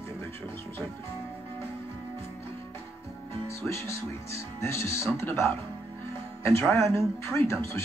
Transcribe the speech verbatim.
and make sure this one's empty. Swisher Sweets. There's just something about them. And try our new pre-dump Swisher